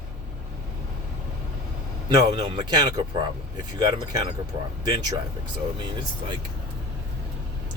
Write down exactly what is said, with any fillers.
No, no, mechanical problem. If you got a mechanical problem, then traffic. So, I mean, it's like,